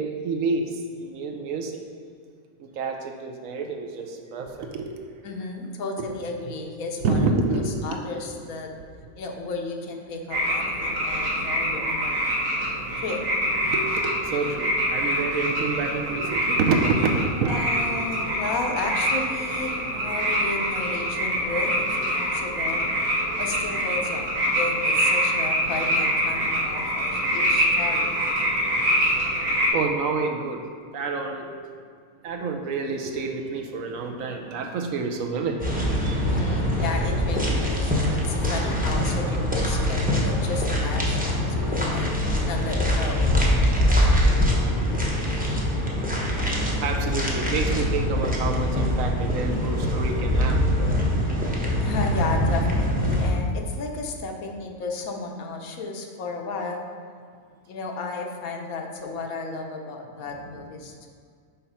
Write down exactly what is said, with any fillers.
He waves. Mu- music in Cats narrative is just perfect. Mm-hmm, totally agree. He's one of those authors that, you know, where you can pick up anything and know you're in a trip. So true. Have you read anything by him recently? Um, well, actually, I read Norwegian Wood a few months ago, but still holds up. It is such a poignant coming of each story. Oh, Norway Wood. That one, that one really stayed with me for a long time. The atmosphere is so vivid. Mm-hmm. Yeah, it really is. It's funny how certain books can just imagine it and not let it go. Absolutely. It makes me think about how much impact a well-known story can have. Uh, yeah, definitely. And it's like a stepping into someone else's shoes for a while. You know, I find that's what I love about God movies too.